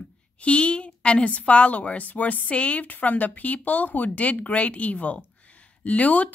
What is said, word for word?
he and his followers were saved from the people who did great evil. Lut